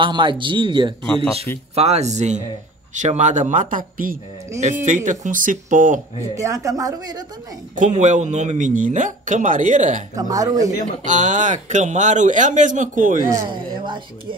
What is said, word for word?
armadilha que Matapi. eles fazem, é. chamada Matapi, é, é feita com cipó. É. E tem a camaroeira também. Como é o nome, menina? Camareira? Camaroeira. É ah, camaroeira. É a mesma coisa. É, eu acho que é.